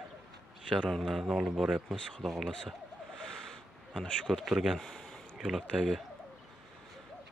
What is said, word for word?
jarayonlarini olib boryapmiz, xudo xolasa. Mana shu ko'rib turgan yo'lakdagi